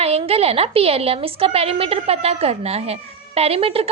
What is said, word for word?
Angle है ना P L M, इसका पेरीमीटर पता करना है। पेरीमीटर